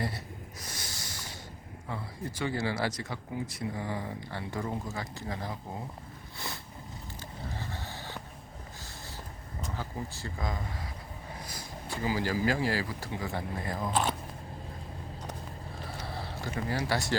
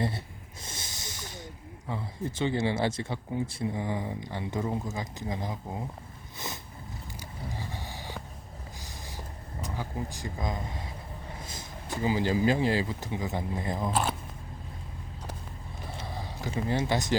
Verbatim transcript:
어, 이쪽에는 아직 학꽁치는 안 들어온 것 같기는 하고, 어, 학꽁치가 지금은 연명에 붙은 것 같네요. 그러면 다시